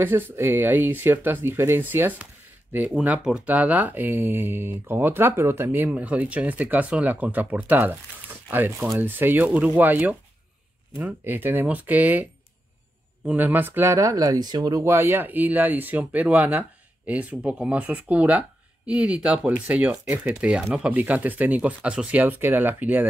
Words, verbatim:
A veces eh, hay ciertas diferencias de una portada eh, con otra, pero también, mejor dicho, en este caso la contraportada. A ver, con el sello uruguayo, ¿no? eh, tenemos que una es más clara, la edición uruguaya, y la edición peruana es un poco más oscura y editado por el sello F T A, ¿no? Fabricantes Técnicos Asociados, que era la filial de